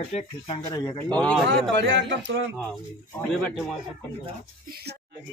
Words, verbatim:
खिस्सा रहिएगा बढ़िया एकदम तुरंत। हाँ बैठे वहाँ